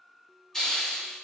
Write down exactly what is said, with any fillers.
(no speech)